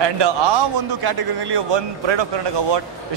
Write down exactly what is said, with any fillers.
and ಆ ಒಂದು ಕ್ಯಾಟಗರಿನಲ್ಲಿ one pride of Karnataka award